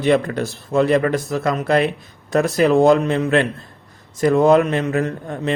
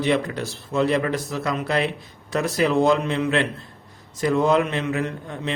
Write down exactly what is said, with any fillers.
Golgi apparatus. Golgi ॲपरेटसचं काम काय आहे तर sale wall membrane sale wall membrane